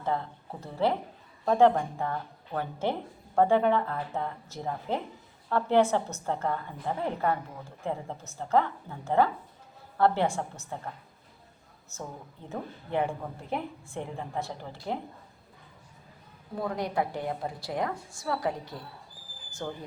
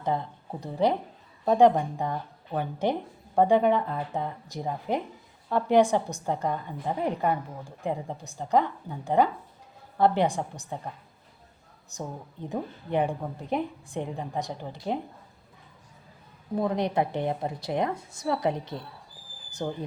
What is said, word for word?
ಪದ ಕುದುರೆ, ಪದಬಂಧ ಒಂಟೆ, ಪದಗಳ ಆಟ ಜಿರಾಫೆ, ಅಭ್ಯಾಸ ಪುಸ್ತಕ ಅಂದಾಗ ಇಲ್ಲಿ ಕಾಣ್ಬೋದು ತೆರೆದ ಪುಸ್ತಕ, ನಂತರ ಅಭ್ಯಾಸ ಪುಸ್ತಕ. ಸೊ ಇದು ಎರಡು ಗುಂಪಿಗೆ ಸೇರಿದಂಥ ಚಟುವಟಿಕೆ. ಮೂರನೇ ತಟ್ಟೆಯ ಪರಿಚಯ ಸ್ವಕಲಿಕೆ. ಸೊ